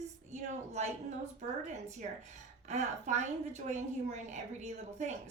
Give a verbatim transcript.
you know, lighten those burdens here. Uh, find the joy and humor in everyday little things.